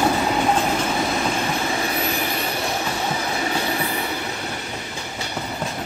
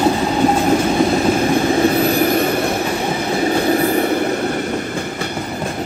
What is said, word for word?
(no speech)